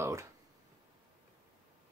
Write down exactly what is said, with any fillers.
mode.